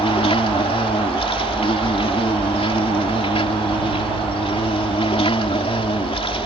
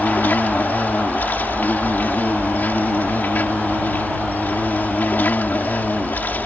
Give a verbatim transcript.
(no speech)